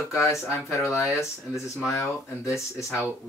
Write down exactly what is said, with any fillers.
What's up guys, I'm Pedro Elias and this is Mayo and this is how